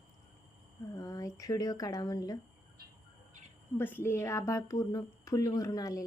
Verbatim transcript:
एक व्हिडिओ काढा म्हणलं. बसली, आभाळ पूर्ण फुल भरून आलेलं.